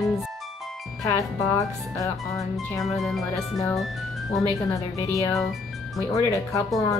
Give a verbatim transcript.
Path box uh, on camera, then let us know. We'll make another video. We ordered a couple on